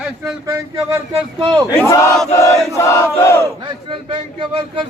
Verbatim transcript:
National bank के workers को इंसाफ दो, इंसाफ दो। नेशनल बैंक के वर्कर्स